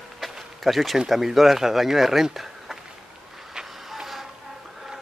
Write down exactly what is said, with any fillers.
casi ochenta mil dólares al año de renta.